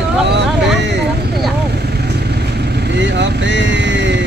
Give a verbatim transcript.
A B. A B.